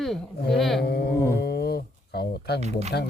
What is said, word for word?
โอเคเขาทั้งบนทั้ง